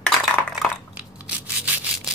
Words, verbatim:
(no speech)